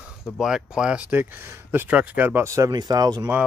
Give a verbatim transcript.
the black plastic. This truck's got about seventy thousand miles.